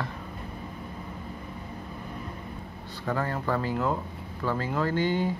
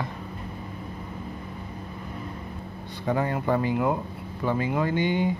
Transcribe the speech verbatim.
Sekarang yang flamingo. Flamingo ini